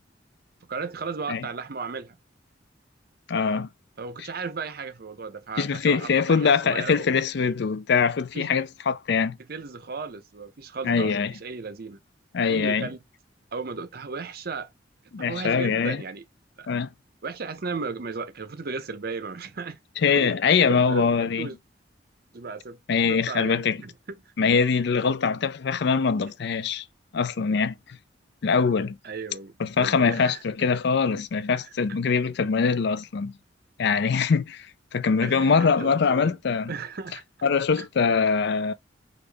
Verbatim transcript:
فقررت خلاص بقى اقطع ايوه اللحمه واعملها. اه فما كنتش عارف بقى اي حاجه في الموضوع ده، مفيش فكنت في في بقطع المفروض بقى حتت ف- صغيره. فلفل اسود وبتاع، المفروض في حاجات تتحط يعني. ديتيلز خالص، مفيش خلطه ايوه اصلا، ايوه مفيش اي لذينه. المهم ايوه ايوه. كلت، اول ما دقتها وحشه، طعمها وحش وحشه أوي جدا ايوه. يعني. آه. وحشه، حاسس انها ما- ما- كان المفروض تتغسل باين ولا مش عارف. هي- ايوه ما هو ما هو قلت مش دي. مش بقى سيب ما هي تطلع خلي مني. بالك، ما هي دي الغلطة عملتها في الفراخ، إن أنا ما نضفتهاش أصلا يعني الأول. ايوه الفرخة ما مظبوط. ينفعش تبقى كده خالص، ما ينفعش ت- ممكن يجيب لك سالمونيلا أصلا يعني. فكان مرة مرة عملت، مرة شفت